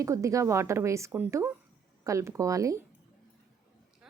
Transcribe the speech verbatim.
కొద్దిగా వాటర్ వేసుకుంటూ కలుపుకోవాలి.